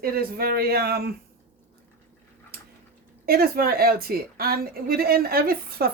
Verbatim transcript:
it is very um it is very healthy, and within every